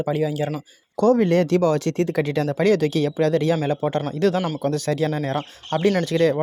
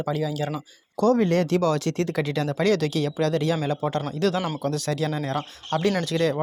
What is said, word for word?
பழி வாங்கிடணும். கோவிலே தீபம் வச்சு தீத்து கட்டிட்டு அந்த பழியை தூக்கி எப்படியாவது ரியா மேலே போட்டுறணும். இதுதான் நமக்கு வந்து சரியான நேரம் அப்படின்னு நினச்சிக்கிட்டு